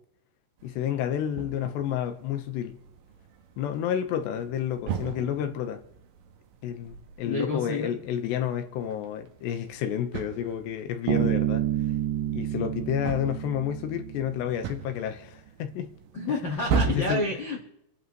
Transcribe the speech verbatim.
y se venga de él de una forma muy sutil. No, no el prota del loco, sino que el loco es el prota. El, el loco, el, el villano es como, es excelente, así como que es villano de verdad. Y se lo quitea de una forma muy sutil que no te la voy a decir para que la veas. Ya,